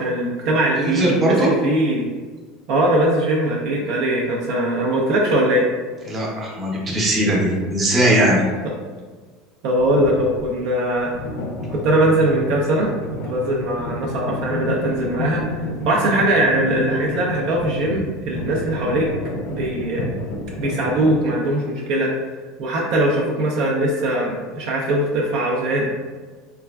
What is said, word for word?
المجتمع بتنزل الجديد الناس برضه؟ الجديد. اه انا بنزل جيم اكيد بقالي كام سنه، انا ما قلتلكش ولا ايه؟ لا، ما جبت لي السيرة دي ازاي يعني؟ طب اقول لك أهو، كنا كنت انا بنزل من كام سنه، كنت بنزل مع ناس اعرفها يعني، بدات انزل معاها. واحسن حاجه يعني من الحاجات اللي انا بحبها في الجيم، الناس اللي حواليك بي... بيساعدوك، ما عندهمش مشكله. وحتى لو شافوك مثلا لسه مش عارف تقدر ترفع اوزان،